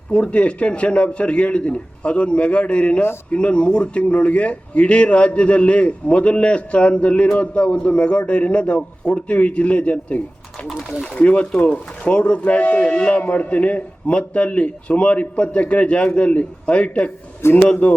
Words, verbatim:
ಪೂರ್ತಿ extension officer ಹೇಳಿದ್ದೀನಿ, ಅದೊಂದು ಮೆಗಾ ಡೈರಿನ ಇನ್ನೊಂದು ಮೂರು ತಿಂಗಳೊಳಗೆ ಇಡೀ ರಾಜ್ಯದಲ್ಲಿ ಮೊದಲನೇ ಸ್ಥಾನದಲ್ಲಿರುವಂತ ಒಂದು ಮೆಗಾ ಡೈರಿನ ನಾವು ಕೊಡ್ತೀವಿ ಈ ಜಿಲ್ಲೆ ಜನತೆಗೆ. ಇವತ್ತು ಪೌಡರ್ ಪ್ಲಾಂಟ್ ಎಲ್ಲ ಮಾಡ್ತೀನಿ. ಮತ್ತಲ್ಲಿ ಸುಮಾರು ಇಪ್ಪತ್ತು ಎಕರೆ ಜಾಗದಲ್ಲಿ ಹೈಟೆಕ್ ಇನ್ನೊಂದು